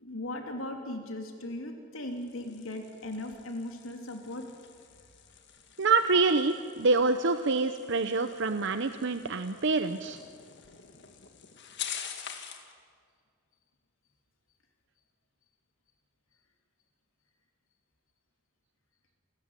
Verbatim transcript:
What about teachers? Do you think they get enough emotional support? Not really, they also face pressure from management and parents.